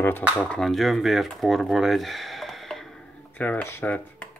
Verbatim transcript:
Maradhatatlan gyömbérporból egy keveset.